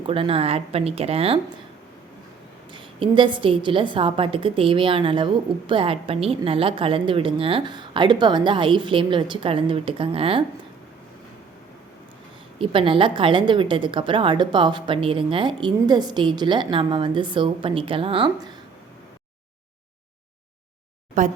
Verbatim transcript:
கூட நான் ஆட் பண்ணிக்கிறேன். இந்த ஸ்டேஜில் சாப்பாட்டுக்கு தேவையான அளவு உப்பு ஆட் பண்ணி நல்லா கலந்து விடுங்க. அடுப்பை வந்து ஹை ஃப்ளேமில் வச்சு கலந்து விட்டுக்கோங்க. இப்போ நல்லா கலந்து விட்டதுக்கப்புறம் அடுப்பை ஆஃப் பண்ணிடுங்க. இந்த ஸ்டேஜில் நம்ம வந்து சர்வ் பண்ணிக்கலாம்.